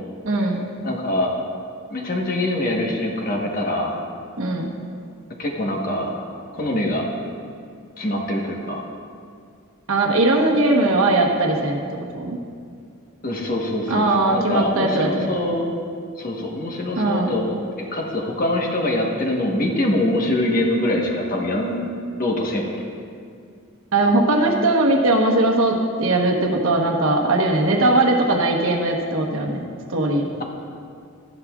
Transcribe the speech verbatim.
うん。なんか、めちゃめちゃゲームやる人に比べたら、うん。結構なんか、好みが決まってるというか、あ、なんかいろんなゲームはやったりせんってこと？うんそうそうそうそう、ああー、決まったやなんか面つだ白け。そう、そうそう、面白そうと思って、かつ他の人がやってるのを見ても面白いゲームぐらいしか多分やろうとせんわけ。あ、でも他の人の見て面白そうってやるってことは、なんか、あれよね、ネタバレとかない系のやつってことよね、ストーリー。